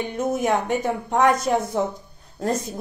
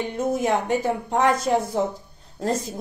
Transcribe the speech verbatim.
Aleluia, avem în pacea הזאת, în